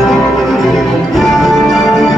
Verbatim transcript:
(no speech)